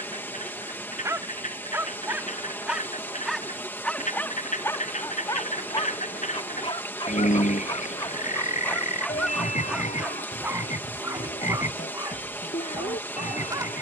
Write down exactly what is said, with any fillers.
Hmm.